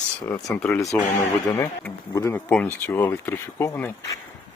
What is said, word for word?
централізованої водяне. Будинок повністю електрифікований.